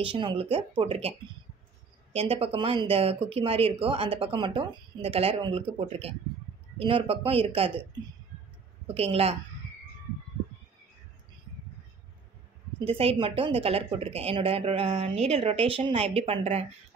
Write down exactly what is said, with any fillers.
உங்களுக்கு போட்டிருக்கேன். எந்த பக்கமாக இந்த குக்கி மாதிரி இருக்கோ அந்த பக்கம் மட்டும் இந்த கலர் உங்களுக்கு போட்டிருக்கேன், இன்னொரு பக்கம் இருக்காது. ஓகேங்களா? இந்த சைடு மட்டும் இந்த கலர் போட்டிருக்கேன். என்னோடய நீடில் ரொட்டேஷன் நான் எப்படி பண்ணுறேன்